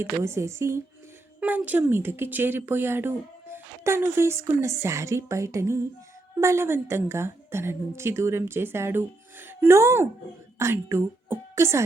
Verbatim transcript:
తోసేసి మంచం మీదకి చేరిపోయాడు. తను వేసుకున్న శారీ బయటని బలవంతంగా తన నుంచి దూరం చేశాడు. నో అంటూ ఒక్కసారి